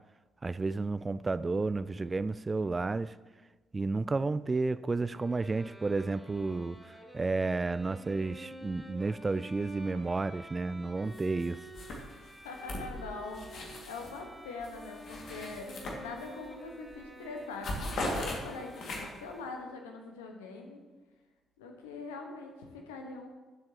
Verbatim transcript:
às vezes no computador, no videogame, nos celulares, e nunca vão ter coisas como a gente, por exemplo, é, nossas nostalgias e memórias, né? Não vão ter isso. Não, é uma pena, né? Porque nada como você se estressar, ficar no celular jogando videogame, do que realmente ficar ali um